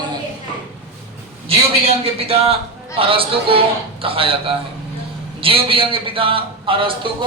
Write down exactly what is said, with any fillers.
जीव विज्ञान के पिता अरस्तु को कहा जाता है। जीव विज्ञान के पिता अरस्तु को